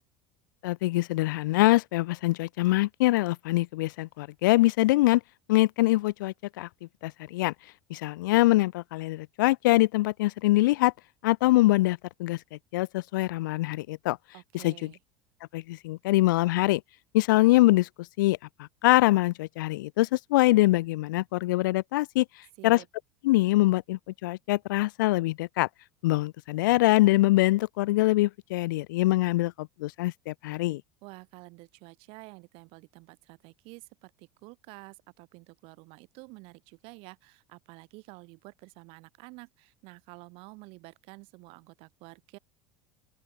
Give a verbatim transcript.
Strategi sederhana supaya pesan cuaca makin relevan di kebiasaan keluarga bisa dengan mengaitkan info cuaca ke aktivitas harian. Misalnya menempel kalender cuaca di tempat yang sering dilihat atau membuat daftar tugas kecil sesuai ramalan hari itu. Bisa Oke. juga refleksi singkat di malam hari. Misalnya berdiskusi apakah ramalan cuaca hari itu sesuai dan bagaimana keluarga beradaptasi. Cara Sip. seperti ini membuat info cuaca terasa lebih dekat, membangun kesadaran dan membantu keluarga lebih percaya diri mengambil keputusan setiap hari. Wah, kalender cuaca yang ditempel di tempat strategis seperti kulkas atau pintu keluar rumah itu menarik juga ya, apalagi kalau dibuat bersama anak-anak. Nah, kalau mau melibatkan semua anggota keluarga